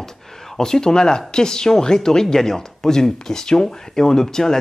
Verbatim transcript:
Ensuite, on a la question rhétorique gagnante. On pose une question et on obtient la